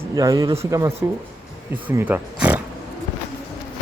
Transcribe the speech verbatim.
야유를 시감할 수 있습니다.